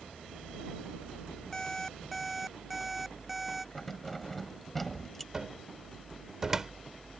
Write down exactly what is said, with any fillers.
(no speech)